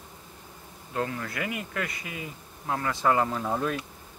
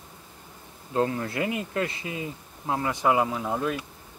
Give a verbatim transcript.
domnul Jenică și m-am lăsat la mâna lui.